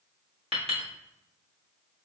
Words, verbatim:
(no speech)